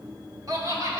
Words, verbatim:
(no speech)